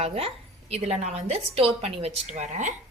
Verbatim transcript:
இதில் நான் வந்து ஸ்டோர் பண்ணி வச்சுட்டு வரேன்.